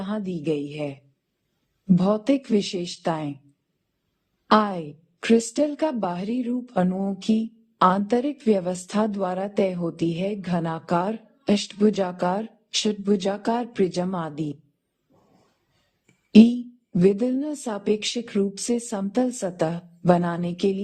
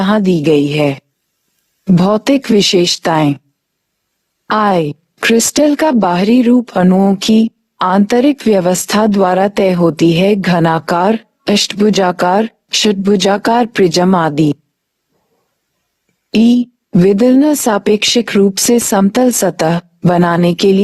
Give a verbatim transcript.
यहाँ दी गई है। भौतिक विशेषताएं। आई क्रिस्टल का बाहरी रूप अणुओं की आंतरिक व्यवस्था द्वारा तय होती है। घनाकार, अष्टभुजाकार, षट्भुजाकार, प्रिज्म आदि। ई विदर्न सापेक्षिक रूप से समतल सतह बनाने के लिए